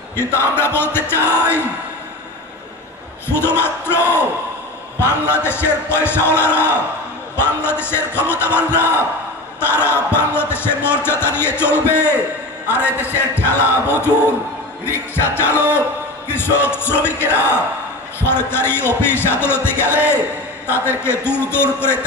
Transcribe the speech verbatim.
কিন্তু আমরা বলতে চাই শুধুমাত্র বাংলাদেশের পয়সাওয়ালারা, বাংলাদেশের ক্ষমতাবানরা তারা বাংলাদেশের মর্যাদা নিয়ে চলবে, আর এদেশের ঠেলা মজুর, রিক্সা চালক, কৃষক, শ্রমিকেরা সরকারি অফিস আদালতে গেলে তাদেরকে দূর দূর করে